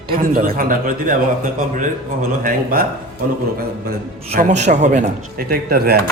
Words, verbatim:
ঠান্ডা করে দিবে এবং আপনার কম্পিউটারে কখনো হ্যাং বা অন্য কোনো মানে সমস্যা হবে না। এটা একটা র্যাম,